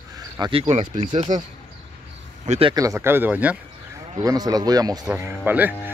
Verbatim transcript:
aquí con las princesas. Ahorita ya que las acabe de bañar, pues bueno, se las voy a mostrar, ¿vale?